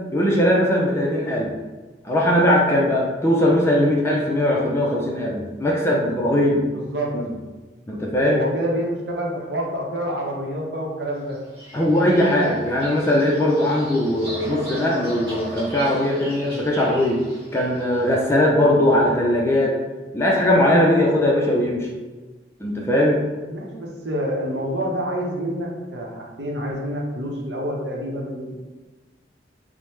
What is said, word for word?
يقول لي شرايها مثلا ب ثلاثين ألف، اروح انا ابيعك كام بقى؟ توصل مثلا ل مية ألف، مية وخمسين ألف، مكسب رهيب. بالظبط. انت فاهم؟ هو كده بيشتغل في حوار تقطيع العربيات بقى والكلام ده. هو اي حاجه، يعني انا مثلا لقيت برضه عنده نص نقل، كان في عربيه تانيه ما كانتش عربيه، كان غسالات برضه على ثلاجات، اللي عايز حاجه معينه بيجي ياخدها يا باشا ويمشي. انت فاهم؟ ماشي، بس الموضوع ده عايز منك حاجتين، عايز منك فلوس في الاول تقريبا،